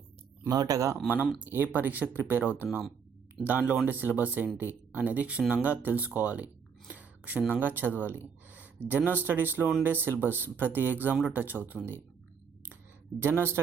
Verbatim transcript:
మొదటగా మనం ఏ పరీక్షకు ప్రిపేర్ అవుతున్నాం, దాంట్లో ఉండే సిలబస్ ఏంటి అనేది క్షుణ్ణంగా తెలుసుకోవాలి, క్షుణ్ణంగా చదవాలి. జనరల్ స్టడీస్లో ఉండే సిలబస్ ప్రతి ఎగ్జామ్లో టచ్ అవుతుంది. General study